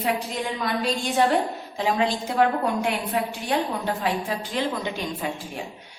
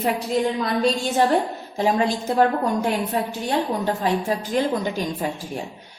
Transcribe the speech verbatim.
ফ্যাক্টোরিয়ালের মান বেরিয়ে যাবে, তাহলে আমরা লিখতে পারবো কোনটা এন ফ্যাক্টোরিয়াল, কোনটা ফাইভ ফ্যাক্টোরিয়াল, কোনটা টেন ফ্যাক্টোরিয়াল।